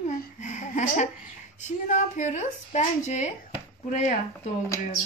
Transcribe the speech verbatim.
Şimdi ne yapıyoruz? Bence buraya dolduruyoruz.